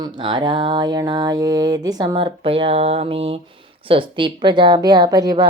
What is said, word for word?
നാരായണായേതി സമർപ്പയാമി. സ്വസ്തി പ്രജാഭ്യഃ പരിപാലയന്താം